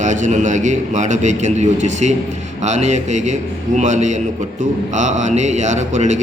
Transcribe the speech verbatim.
ರಾಜನನ್ನಾಗಿ ಮಾಡಬೇಕೆಂದು ಯೋಚಿಸಿ ಆನೆಯ ಕೈಗೆ ಹೂಮಾಲೆಯನ್ನು ಕೊಟ್ಟು, ಆ ಆನೆ ಯಾರ ಕೊರಳಿಗೆ